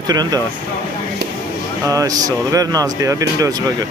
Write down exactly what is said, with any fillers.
Götürün də. Ay sağ ol. Ver Nazlı ya. Birini də özümə götür.